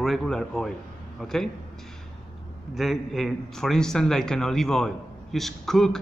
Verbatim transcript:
regular oil, okay? The, uh, for instance, like an olive oil. Just cook